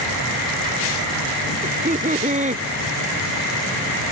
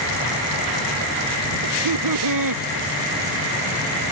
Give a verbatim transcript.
(no speech)